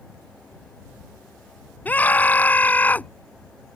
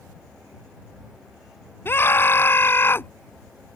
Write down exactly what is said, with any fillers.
(no speech)